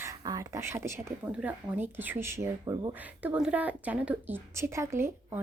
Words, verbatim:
আর তার সাথে সাথে বন্ধুরা অনেক কিছুই শেয়ার করব। তো বন্ধুরা জানো তো, ইচ্ছে থাকলে